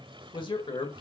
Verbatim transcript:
Was your herb